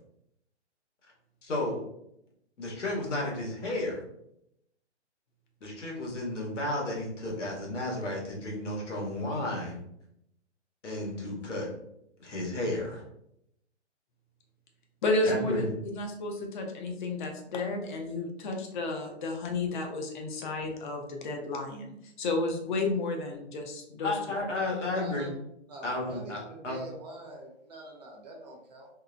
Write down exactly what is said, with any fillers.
So the strength was not in his hair. The strength was in the vow that he took as a Nazirite to drink no strong wine and to cut his hair. But it was more than, he's not supposed to touch anything that's dead, and you touch the, the honey that was inside of the dead lion. So it was way more than just those I, two. I, I, I agree. Nah, I, honey I, from the I, dead I, lion. No, no, no. That don't count.